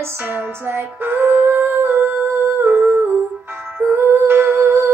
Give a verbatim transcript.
Sounds like ooh.